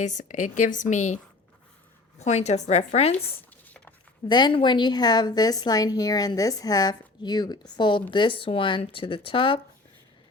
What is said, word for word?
It gives me point of reference. Then when you have this line here and this half, you fold this one to the top